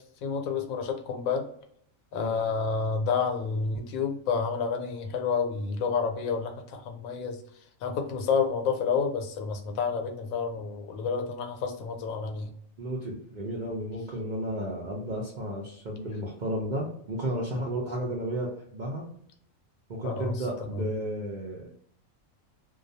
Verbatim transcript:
في مطرب اسمه رشاد قنبال. آه ده على اليوتيوب عامل أغاني حلوة أوي، لغة عربية واللحن بتاعها مميز. أنا كنت مستغرب الموضوع في الأول، بس لما سمعتها عجبتني فعلا، ولدرجة إن أنا حفظت معظم أغانيه. نوتد جميل أوي، ممكن إن أنا أبدأ أسمع الشاب المحترم ده. ممكن أرشح لك برضه حاجة أجنبية بتحبها. ممكن خلاص تبدأ ب تمام.